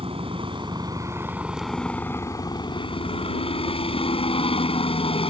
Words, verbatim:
(no speech)